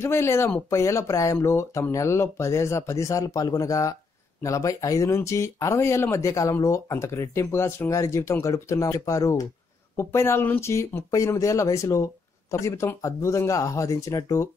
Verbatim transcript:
ఇరవై లేదా ముప్పై ఏళ్ల ప్రాయంలో తమ నెలలో పదే పదిసార్లు పాల్గొనగా నలభై ఐదు నుంచి అరవై ఏళ్ల మధ్య కాలంలో అంతకు రెట్టింపుగా శృంగార జీవితం గడుపుతున్నామని చెప్పారు. ముప్పై నాలుగు నుంచి ముప్పై ఎనిమిదేళ్ల వయసులో తమ జీవితం అద్భుతంగా ఆహ్వాదించినట్టు